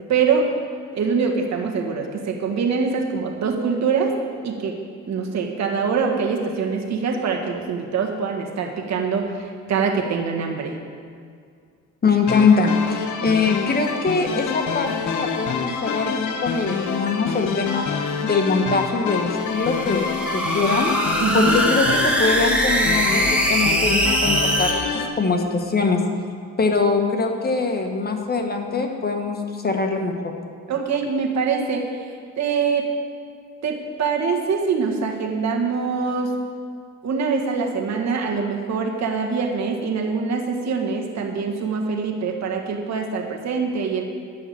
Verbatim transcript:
pero es lo único que estamos seguros, que se combinen esas como dos culturas y que, no sé, cada hora o que haya estaciones fijas para que los invitados puedan estar picando cada que tengan hambre. Me encanta. Eh, creo que esa parte la podemos cerrar bien cuando definamos el tema del montaje y del estilo que, que quieran, porque creo que se podrían combinar perfectamente bien con tocar como estaciones, pero creo que más adelante podemos cerrarlo mejor. Ok, me parece. ¿Te, te parece si nos agendamos una vez a la semana, a lo mejor cada viernes, y en algunas sesiones también sumo a Felipe para que él pueda estar presente y él